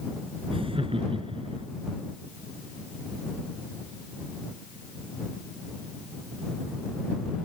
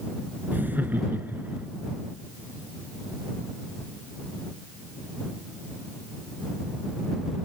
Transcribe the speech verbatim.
(no speech)